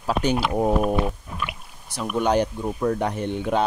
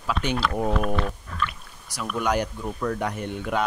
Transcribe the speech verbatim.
paking o isang gulay at grouper dahil gra